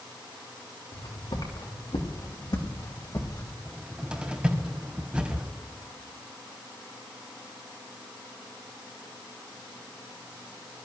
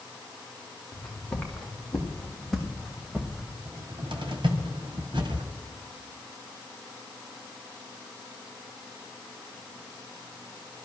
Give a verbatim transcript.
(no speech)